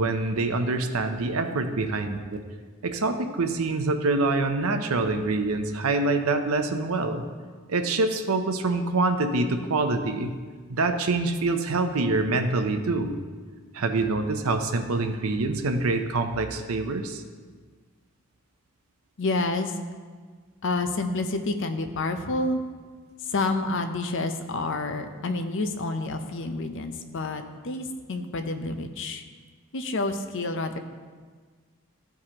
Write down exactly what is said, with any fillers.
when they understand the effort behind it. Exotic cuisines that rely on natural ingredients highlight that lesson well. It shifts focus from quantity to quality. That change feels healthier mentally too. Have you noticed how simple ingredients can create complex flavors? Yes, uh, simplicity can be powerful. Some uh, dishes are, I mean, use only a few ingredients, but taste incredibly rich. It shows skill rather